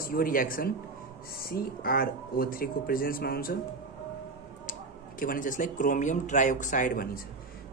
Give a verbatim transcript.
यो reaction C R O three को प्रेजेन्समा हुन्छ के भनिन्छ यसलाई क्रोमियम ट्राइऑक्साइड भनिन्छ